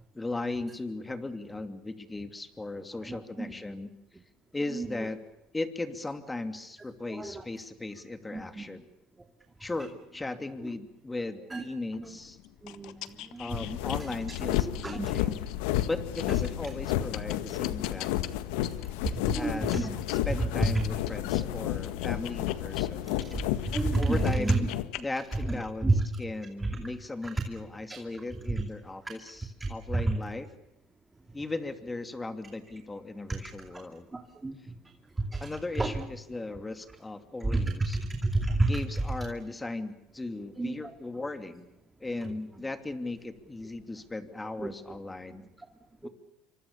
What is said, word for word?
relying too heavily on video games for social connection is that it can sometimes replace face-to-face interaction. Sure, chatting with with teammates um, online feels engaging, but it doesn't always provide the same value as spending time with friends or family in person. Over time, that imbalance can make someone feel isolated in their office offline life, even if they're surrounded by people in a virtual world. Another issue is the risk of overuse. Games are designed to be rewarding, and that can make it easy to spend hours online